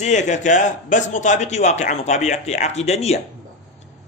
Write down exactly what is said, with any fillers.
سيكك بس مطابق واقع مطابق عقيدة نية